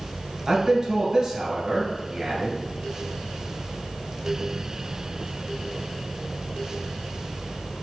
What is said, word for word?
I've been told this, however, he added.